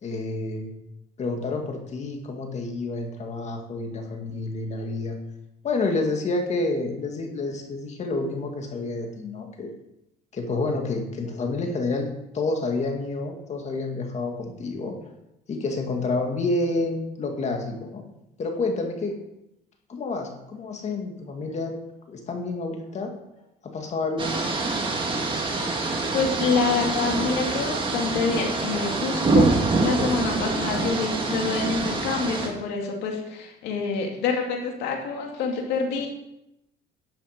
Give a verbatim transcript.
eh, preguntaron por ti, cómo te iba el trabajo y la familia y la vida. Bueno, y les decía que, les, di- les, les dije lo último que sabía de ti, ¿no? Que, que pues bueno, que, que en tu familia en general todos habían ido, todos habían viajado contigo y que se encontraban bien, lo clásico, ¿no? Pero cuéntame, ¿qué, cómo vas? ¿Cómo vas en tu familia? ¿Están bien ahorita? ¿Ha pasado algo? Pues la verdad, mira que bastante bien. Eh, justo la semana pasada yo estuve en intercambio, que por eso pues eh, de repente estaba como bastante perdida